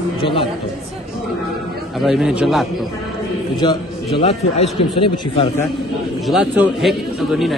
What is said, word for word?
Gelato. اول من gelato. Gelato ice cream سنه بچی فرقه؟ Gelato هک دونینه.